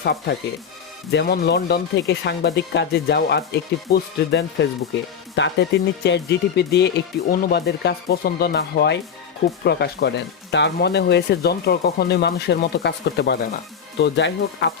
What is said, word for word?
চাপ থাকে। যেমন লন্ডন থেকে সাংবাদিক কাজে জাওয়াদ একটি পোস্ট দেন ফেসবুকে, তাতে তিনি চ্যাট জিটিপি দিয়ে একটি অনুবাদের কাজ পছন্দ না হওয়ায় খুব প্রকাশ করেন। তার মনে হয়েছে যন্ত্র কখনোই মানুষের মতো কাজ করতে পারে না। তো যাই হোক,